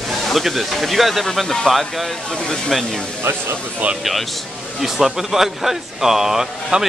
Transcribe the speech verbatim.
Look at this. Have you guys ever been to Five Guys? Look at this menu. I slept with Five Guys. You slept with Five Guys? Aw. How many